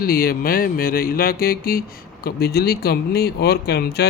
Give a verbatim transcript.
लिए मैं मेरे इलाके की बिजली कंपनी और कर्मचारी